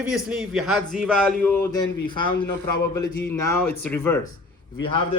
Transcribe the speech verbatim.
Previously, if we had z value, then we found no probability. Now it's reverse. If we have the